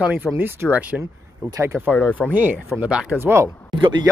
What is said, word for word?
coming from this direction, it'll take a photo from here, from the back as well. You've got the yellow